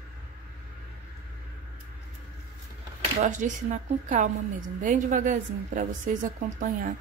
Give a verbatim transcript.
Gosto de ensinar com calma mesmo, bem devagarzinho, para vocês acompanhar